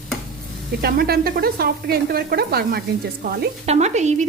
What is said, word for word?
ఈ టమాటా అంతా కూడా సాఫ్ట్గా ఇంతవరకు కూడా బాగా మగ్గించేసుకోవాలి. టమాటా ఈ